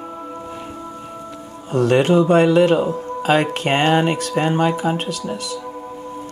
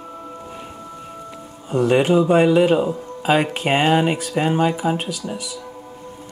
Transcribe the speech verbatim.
Little by little, I can expand my consciousness.